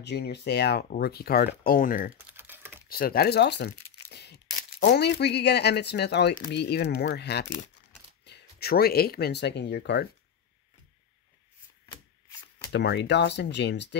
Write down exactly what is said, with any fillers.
Junior Seau rookie card owner. So that is awesome. Only if we could get an Emmitt Smith, I'll be even more happy. Troy Aikman, second year card. Damari Dawson, James Day.